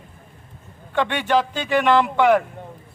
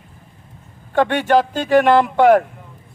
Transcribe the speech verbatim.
कभी जाति के नाम पर